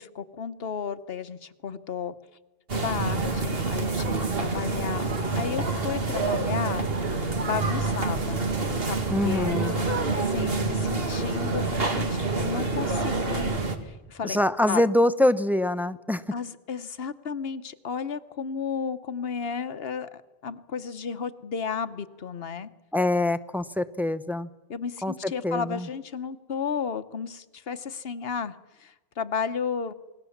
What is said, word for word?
ficou com dor, daí a gente acordou tarde, aí eu tinha que trabalhar. Aí eu fui trabalhar bagunçada, sabe, Uhum. assim, me sentindo eu não consegui. Falei: Já "Ah" azedou o seu dia, né. As exatamente. Olha como como é, eh, a coisa de ro de hábito, né. É, com certeza, Eu me com sentia falava: certeza. "Gente, eu não tô", como se tivesse assim: "Ah, trabalho"